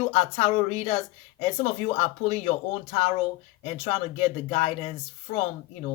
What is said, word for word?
are tarot readers, and some of you are pulling your own tarot and trying to get the guidance from, you know,